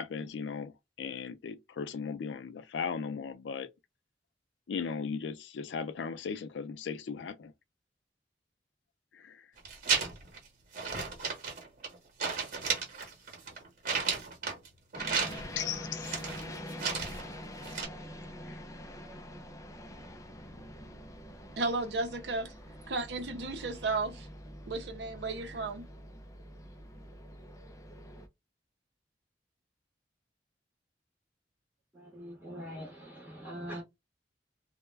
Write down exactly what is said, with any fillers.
happens, you know, and the person won't be on the file no more. But, you know, you just, just have a conversation because mistakes do happen. Hello, Jessica. Can you introduce yourself? What's your name? Where you from? Right. Uh,